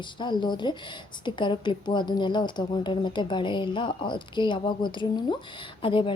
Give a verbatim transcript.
ಇಷ್ಟ. ಅಲ್ಲಿ ಹೋದರೆ ಸ್ಟಿಕ್ಕರು ಕ್ಲಿಪ್ಪು ಅದನ್ನೆಲ್ಲ ಅವ್ರು ತೊಗೊಂಡ್ರೆ ಮತ್ತು ಬಳೆ ಎಲ್ಲ ಅದಕ್ಕೆ ಯಾವಾಗ ಹೋದ್ರೂ ಅದೇ ಬಳೆ